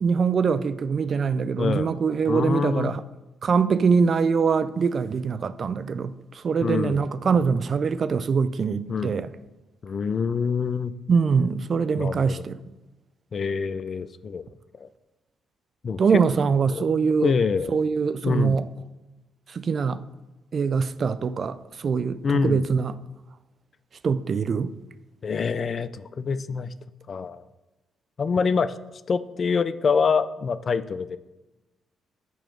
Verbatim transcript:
日本語では結局見てないんだけど、字うん。幕英う語で見たかーん。ら完璧に内容は理解できなかったんだけど、それでね、なんうん。か彼女の喋り方がすごい気に入っうん。て、うーん。うん、それで見なるほど。返してる。ええ、そうなんだ。でも友野結さんは構、そういう、ええ、そういう、そうん。の、好きな映画スターとか、そういう特うん。別な人っている？ええ、特別な人か。あんまりまあ、ひ人っていうよりかは、まあタイトルで